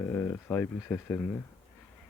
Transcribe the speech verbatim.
sahibinin seslerini